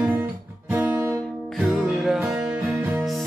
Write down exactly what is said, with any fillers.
(no speech)